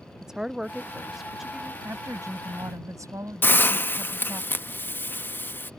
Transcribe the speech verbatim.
It's hard work at first, but you can get after drinking water, but swallow just a cup of coffee.